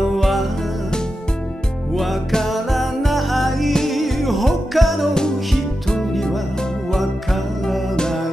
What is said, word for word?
はわからない他の人にはわからない